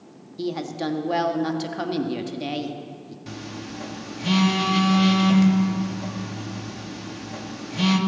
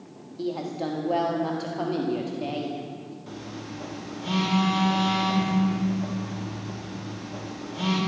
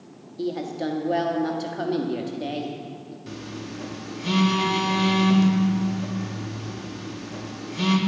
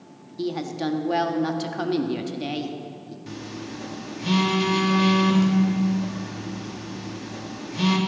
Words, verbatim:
He has done well not to come in here today.